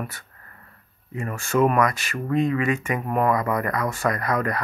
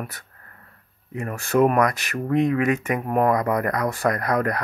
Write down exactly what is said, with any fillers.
you know so much. We really think more about the outside, how the